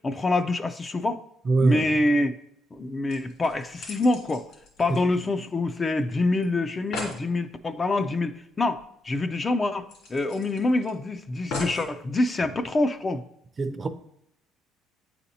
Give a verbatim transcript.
On prend la douche assez souvent, Ouais, ouais. mais, mais pas excessivement, quoi. Pas dans le sens où c'est dix mille chemises, dix mille pantalons, dix mille. Non, j'ai vu des gens, moi, euh, au minimum, ils ont dix, dix de chaque. Dix, c'est un peu trop, je trouve. C'est trop.